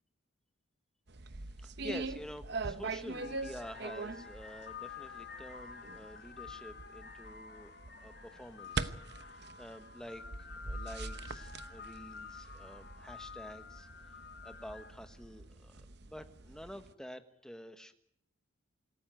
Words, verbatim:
Yes, you Speaking know, uh, bike social noises, media has icon. uh, definitely turned uh, leadership into a performance, um, like uh, likes, uh, reels, um, hashtags about hustle, uh, but none of that uh, sh-